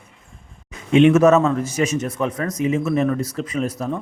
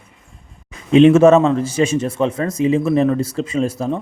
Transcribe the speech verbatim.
ఈ లింక్ ద్వారా మనం రిజిస్ట్రేషన్ చేసుకోవాలి ఫ్రెండ్స్. ఈ లింక్ నేను డిస్క్రిప్షన్లో ఇస్తాను.